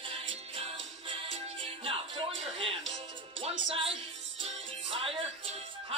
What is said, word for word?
Now throw your hands to one side, higher,